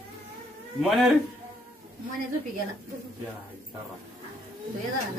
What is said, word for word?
मोन्या रे मोन्या झोपी गेला.